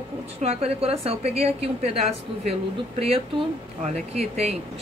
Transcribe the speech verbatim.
Vou continuar com a decoração. Eu peguei aqui um pedaço do veludo preto. Olha, aqui tem